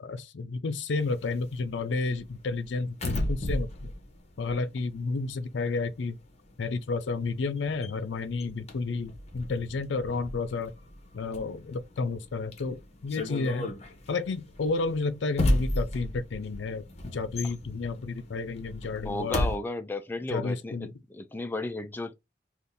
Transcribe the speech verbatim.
बिल्कुल सेम रहता है इन लोग की जो नॉलेज इंटेलिजेंस बिल्कुल सेम होती है। और हालांकि मूवी में से दिखाया गया है कि हैरी थोड़ा सा मीडियम में है, हरमाइनी बिल्कुल ही इंटेलिजेंट और रॉन थोड़ा सा अ, मतलब कम उसका है। तो ये चीज़ है। Segundo golpe. हालांकि ओवरऑल मुझे लगता है कि मूवी काफ़ी इंटरटेनिंग है। जादुई दुनिया पूरी दिखाई गई है, जादू होगा होगा डेफिनेटली होगा, जादुई इतनी स्कूल। इत, इतनी बड़ी हिट जो